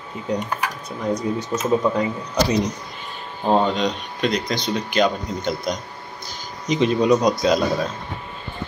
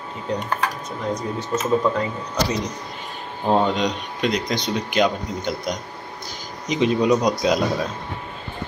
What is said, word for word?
ठीक है, अच्छा नाइस गेम, इसको सुबह पकाएंगे, अभी नहीं, और फिर देखते हैं सुबह क्या बन के निकलता है। ये कुछ बोलो बहुत प्यारा लग रहा है।